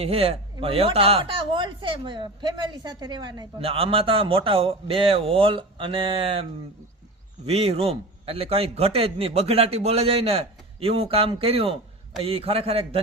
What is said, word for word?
હે પણ એવતા મોટા હોલ છે ફેમિલી સાથે રહેવાના પણ આમાં તો મોટા બે હોલ અને વીસ રૂમ એટલે કઈ ઘટે જ નહીં બગડાટી બોલે જાય ને એવું કામ કર્યું એ ખરેખર એક